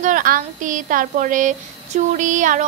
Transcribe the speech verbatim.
সুন্দর আংটি, তারপরে চুড়ি, আরও